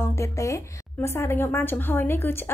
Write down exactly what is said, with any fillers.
còn tiệt tế mà sao để nhóm ban chấm hơi này cứ